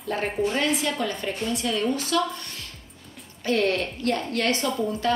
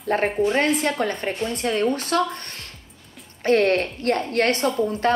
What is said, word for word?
la recurrencia, con la frecuencia de uso, eh, y, a, y a eso apunta